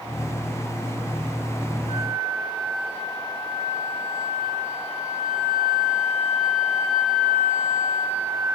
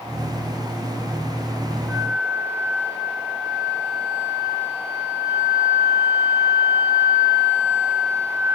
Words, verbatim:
(no speech)